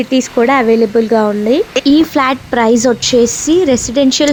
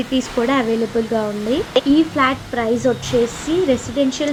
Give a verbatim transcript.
Facilities కూడా available గా ఉంది. ఈ ఫ్లాట్ ప్రైస్ వచ్చేసి రెసిడెన్షియల్